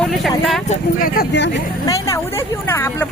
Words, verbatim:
बोलू शकता नाही ना, उद्या घेऊ ना आपलं